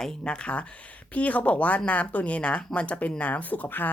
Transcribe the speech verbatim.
นะคะพี่เขาบอกว่าน้ำตัวนี้นะมันจะเป็นน้ำสุขภาพ